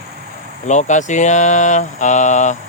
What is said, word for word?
lokasinya uh,